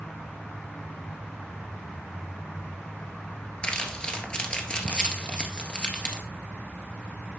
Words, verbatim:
(no speech)